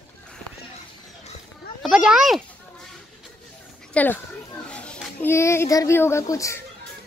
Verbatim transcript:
अब जाए, चलो ये इधर भी होगा कुछ।